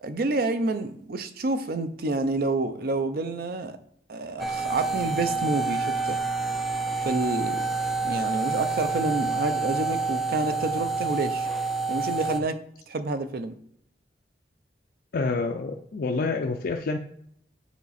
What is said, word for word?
قل لي يا أيمن، وش تشوف أنت؟ يعني لو لو قلنا آه، عطني البيست موفي شفته في ال... يعني وش أكثر فيلم عج- عجبك وكانت تجربته وليش؟ يعني وش اللي خلاك تحب هذا الفيلم؟ آه والله هو في افلام